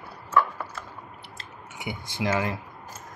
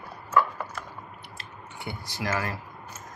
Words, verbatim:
Oke, sinarin.